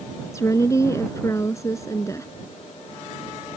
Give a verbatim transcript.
Serenity of Paralysis and Death.